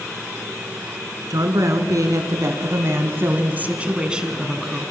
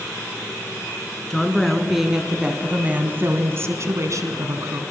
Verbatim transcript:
Don Brown, being at the back of a man filling the situation of a crook.